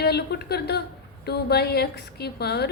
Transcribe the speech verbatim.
value put कर दो, two by x की पावर